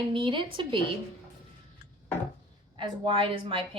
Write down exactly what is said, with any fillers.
I need it to be as wide as my